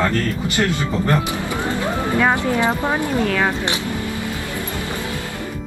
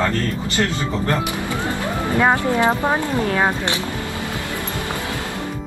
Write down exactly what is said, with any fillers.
많이 코치해 주실 거고요. 안녕하세요, 프로님이에요. 저희